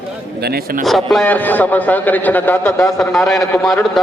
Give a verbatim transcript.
supplier సహకరించిన దాత దాసరి నారాయణ కుమారుడు